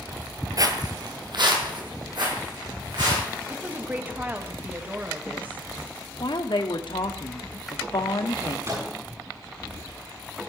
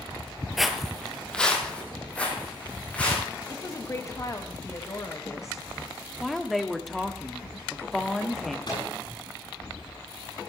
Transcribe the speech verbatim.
This was a great trial to Theodora, this. While they were talking, the fawn came.